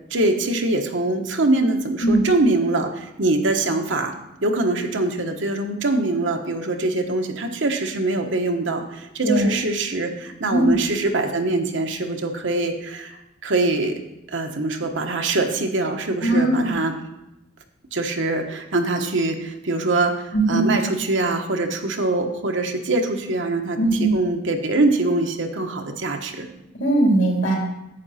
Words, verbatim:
这其实也从侧面的怎么说证明了你的想法有可能是正确的，最终证明了比如说这些东西它确实是没有被用到，这就是事实。那我们事实摆在面前，是不是就可以可以呃怎么说把它舍弃掉，是不是把它就是让它去比如说呃卖出去啊，或者出售或者是借出去啊，让它提供给别人提供一些更好的价值。嗯，明白。